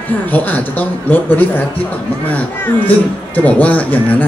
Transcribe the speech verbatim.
เขาอาจจะต้องลด body fat ที่ต่ำมากๆซึ่งจะบอกว่าอย่างนั้น